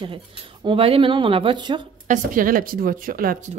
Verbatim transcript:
On va aller maintenant dans la voiture, aspirer la petite voiture, la petite